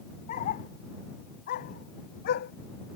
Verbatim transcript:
(no speech)